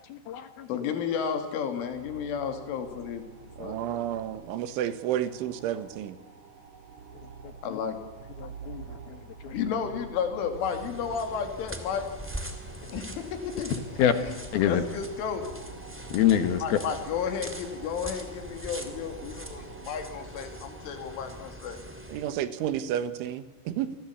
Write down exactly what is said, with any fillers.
So give me y'all score, man. Give me y'all score for this. Um, I'm gonna say forty-two seventeen. I like it. You know, you like, look, Mike. You know I like that, Mike. Yeah, I get it. Let's go. You niggas, Mike, Mike, Mike, go ahead, give me, go ahead, give me your, your, your. Mike gonna say. I'm gonna tell you what Mike gonna say. He gonna say twenty seventeen.